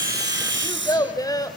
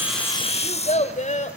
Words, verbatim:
You go, girl.